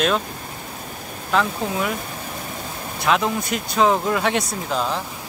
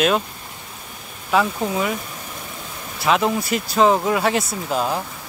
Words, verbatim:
땅콩을 자동 세척을 하겠습니다.